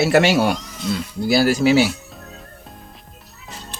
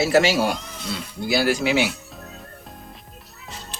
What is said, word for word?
Kain kaming, oh. Hmm, bigyan natin si Miming.